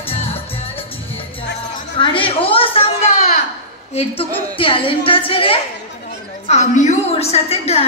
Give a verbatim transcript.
আরে ও সাম্বা, এর তো খুব ট্যালেন্ট আছে রে, আমিও ওর সাথে